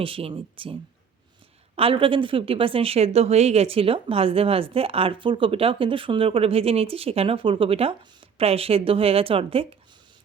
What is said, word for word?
মিশিয়ে নিচ্ছি। আলুটা কিন্তু ফিফটি পার্সেন্ট সেদ্ধ হয়েই গেছিলো ভাজতে ভাজতে, আর ফুলকপিটাও কিন্তু সুন্দর করে ভেজে নিয়েছি, সেখানেও ফুলকপিটাও প্রায় সেদ্ধ হয়ে গেছে অর্ধেক।